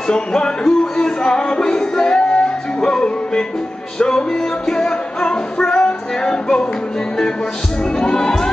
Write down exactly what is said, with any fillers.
Someone who is always there to hold me, show me your care, I'm front and bold and never show me.